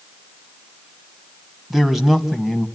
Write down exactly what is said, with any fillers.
There is nothing in